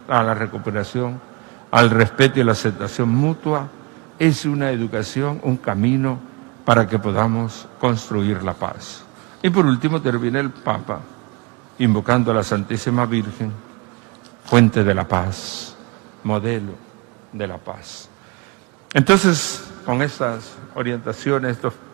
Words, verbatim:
a la recuperación, al respeto y la aceptación mutua, es una educación, un camino para que podamos construir la paz. Y por último termina el Papa invocando a la Santísima Virgen, fuente de la paz, modelo de la paz. Entonces, con estas orientaciones, estos